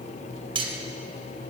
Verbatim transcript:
(no speech)